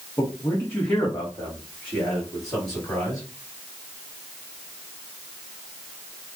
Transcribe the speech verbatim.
But where did you hear about them? She added with some surprise.